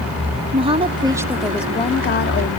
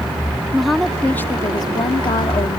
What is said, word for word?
Muhammad preached that there was one God only,